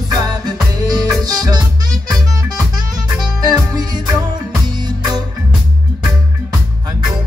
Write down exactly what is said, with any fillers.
(no speech)